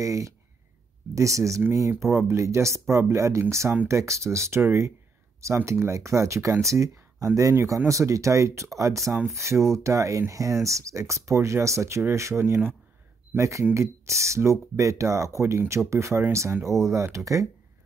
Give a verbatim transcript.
Hey, this is me probably just probably adding some text to the story, something like that, you can see. And then you can also decide to add some filter, enhance exposure, saturation, you know, making it look better according to your preference and all that. Okay,